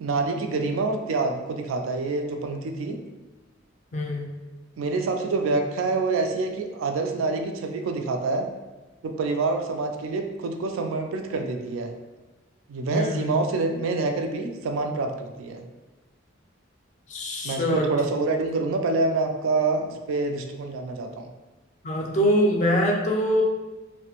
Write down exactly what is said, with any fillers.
नारी की गरिमा और त्याग को दिखाता है ये जो पंक्ति थी। हम्म मेरे हिसाब से जो व्याख्या है वो ऐसी है कि आदर्श नारी की छवि को दिखाता है जो परिवार और समाज के लिए खुद को समर्पित कर देती है, ये वह हम्म सीमाओं से रह- में रहकर भी सम्मान प्राप्त करती है। मैं इस पर थोड़ा सा और एडिंग करूंगा, पहले मैं आपका इस पे दृष्टिकोण जानना चाहता हूँ। हाँ तो मैं तो